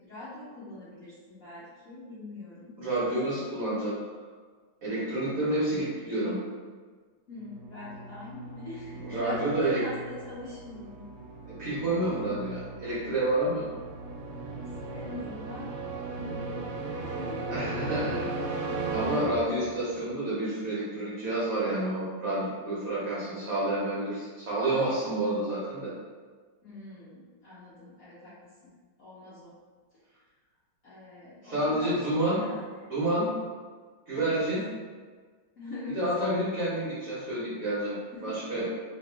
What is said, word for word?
Radyo kullanabilirsin belki, bilmiyorum. Radyoyu nasıl kullanacağım? Elektroniklerin hepsi gitti diyorum. Hmm, radyo dahil mi? Radyo da Radyoda elek pasta çalışmıyor. pil koymuyor mu radyoya? Elektriğe bağlamıyor mu? Olsun, en azından Ama radyo istasyonunda da bir sürü elektronik cihaz var yani o radyo frekansını sağlayamayabilirsin. Sağlayamazsın bu arada zaten de. hmm, anladım. Evet, haklısın. Olmaz o. Ee, o zaman Sadece şey duman, yani. duman, güvercin, Evet. bir de ata binip kendin gideceksin, söyleyip geleceksin. Başka